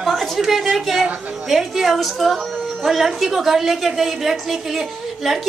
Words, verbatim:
पाँच रुपए दे के भेज दिया उसको और लड़की को घर लेके गई बैठने के लिए। लड़की